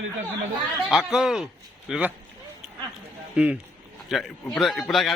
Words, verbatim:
అక్కు ఇప్పుడు ఇప్పుడు